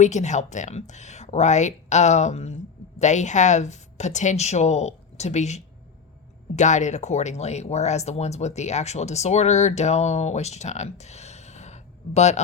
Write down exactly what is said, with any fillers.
we can help them, right? Um, they have potential to be guided accordingly, whereas the ones with the actual disorder, don't waste your time. But